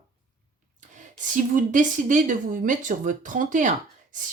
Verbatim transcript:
Si vous décidez de vous mettre sur votre trente et un, si